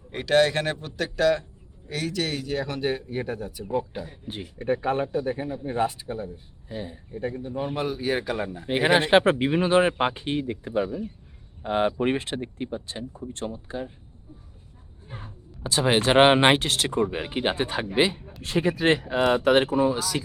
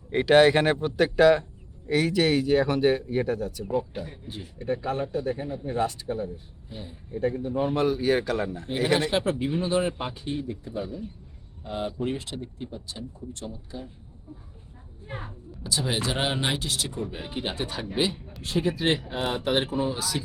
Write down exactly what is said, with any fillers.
এটা এখানে প্রত্যেকটা এই যে এই যে এখন যে ইয়েটা যাচ্ছে বকটা, জি এটা কালারটা দেখেন আপনি রাস্ট কালারের। হ্যাঁ এটা কিন্তু নরমাল ইয়ের কালার না। এখানে আসলে আপনারা বিভিন্ন ধরনের পাখি দেখতে পারবেন। পরিবেশটা দেখতেই পাচ্ছেন খুবই চমৎকার। আচ্ছা ভাই, যারা নাইট স্টে করবে আর কি, রাতে থাকবে, সেক্ষেত্রে তাদের কোনো